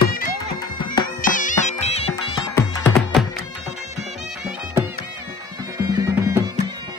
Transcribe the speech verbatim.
(no speech)